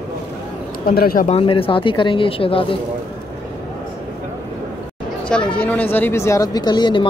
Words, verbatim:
पंद्रह शाबान मेरे साथ ही करेंगे शहजादे। चलें जी, इन्होंने ज़री भी ज़ियारत भी कर ली है।